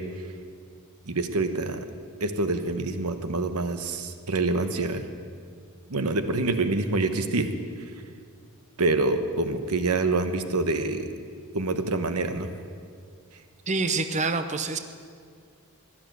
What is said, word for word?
Y ves que ahorita esto del feminismo ha tomado más relevancia. Bueno, de por sí el feminismo ya existía, pero como que ya lo han visto de como de otra manera, ¿no? Sí, sí, claro, pues es